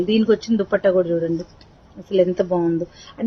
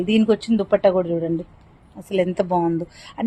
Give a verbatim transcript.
దీనికి వచ్చిన దుపట్టా కూడా చూడండి అసలు ఎంత బాగుందో.